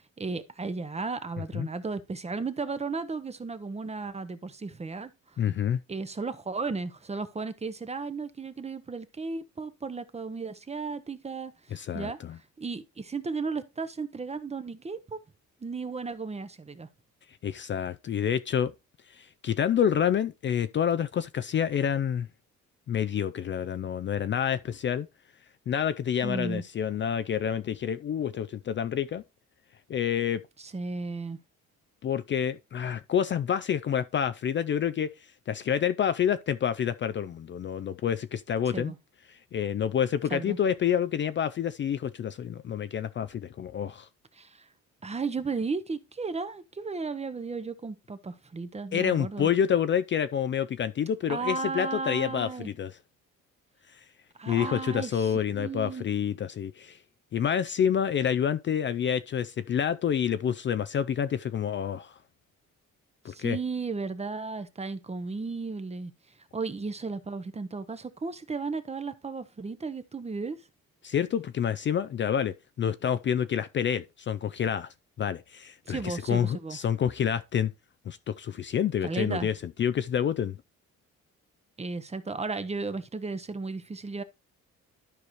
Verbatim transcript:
Eh, allá a Ujú, Patronato, especialmente a Patronato, que es una comuna de por sí fea, ujú. eh, son los jóvenes, son los jóvenes que dicen, ay, no, es que yo quiero ir por el K-pop, por la comida asiática, ¿ya? Exacto. Y, y siento que no lo estás entregando ni K-pop ni buena comida asiática. Exacto. Y de hecho, quitando el ramen, eh, todas las otras cosas que hacía eran mediocres, la verdad. No, no era nada especial, nada que te llamara la Mm, atención, nada que realmente dijera, uh, esta cuestión está tan rica. Eh, sí, porque ah, cosas básicas como las papas fritas, yo creo que las que va a tener papas fritas, ten papas fritas para todo el mundo. No, no puede ser que se te sí, agoten. po, Eh, no puede ser porque a ti tú exacto. habías pedido algo que tenía papas fritas y dijo, chuta, sorry, no, no me quedan las papas fritas. Como, oh. Ay, yo pedí, ¿qué, qué era? ¿Qué me había pedido yo con papas fritas? No me Era un acuerdo. pollo, ¿te acordás? Que era como medio picantito, pero ese plato traía papas Ay, fritas. Y dijo, chuta, ay, sorry, no hay papas sí. fritas. Y, y más encima, el ayudante había hecho ese plato y le puso demasiado picante y fue como, oh, ¿por qué? Sí, verdad, está incomible. Oye, y eso de las papas fritas en todo caso, ¿cómo se te van a acabar las papas fritas? Qué estupidez. ¿Cierto? Porque más encima, ya vale, no estamos pidiendo que las peleen, son congeladas, vale. Pero Sí, es que se po, sí, po, sí, con- po. son congeladas, ten un stock suficiente, ¿cachai? No tiene Caleta. sentido que se te agoten. Exacto. Ahora, yo imagino que debe ser muy difícil ya.